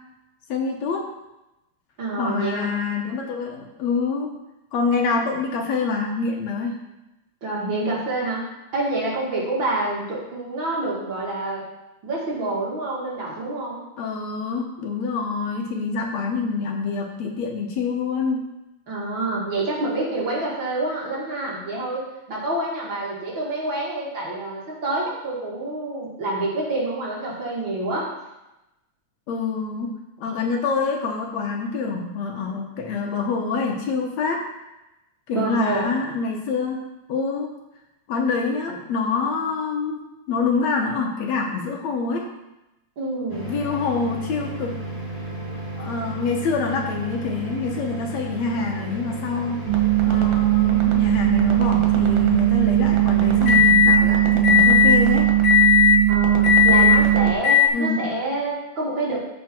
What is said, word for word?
Semi-tút. À, Bảo là nếu mà tôi ừ còn ngày nào tôi cũng đi cà phê mà nghiện rồi. Trời, nghiện cà phê hả? Ê, vậy là công việc của bà chủ- nó được gọi là flexible đúng không? Linh động đúng không? Ờ đúng rồi, thì mình ra quán mình làm việc thì tiện mình chill luôn. À, vậy chắc bà biết nhiều quán cà phê quá lắm ha. Vậy thôi, bà có quán nào bà chỉ tôi mấy quán đi, tại ờ, sắp tới chắc tôi cũng làm việc với team ở ngoài quán cà phê nhiều á. Ừ, ở gần nhà tôi ấy có quán kiểu ở, ở cái- ở bờ hồ ấy chill phết, kiểu Bờ hồ. là ngày xưa ừ, quán đấy nhá, nó nó đúng ra nó ở cái đảo giữa hồ ấy, Ừ. view hồ chill cực. Ờ, ngày xưa nó là cái cái ngày xưa người ta xây cái nhà hàng đấy nhưng mà sau ờ, nhà hàng này nó bỏ thì người ta lấy lại quán đấy xong rồi tạo lại thành quán cà phê ấy. Ờ, là nó sẽ nó Ừ. sẽ có một cái được